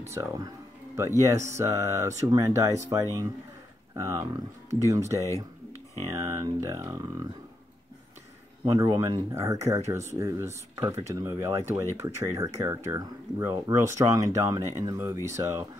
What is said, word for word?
So, but yes, uh, Superman dies fighting um, Doomsday, and um, Wonder Woman, her character, was, it was perfect in the movie. I like the way they portrayed her character. Real, real strong and dominant in the movie, so